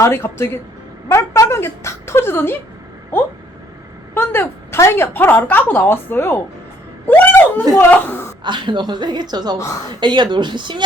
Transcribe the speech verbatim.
알이 갑자기 빨, 빨간 게 탁 터지더니 어? 그런데 다행히 바로 알을 까고 나왔어요. 꼬리가 없는 거야. 알을 너무 세게 쳐서 애기가 놀라 심야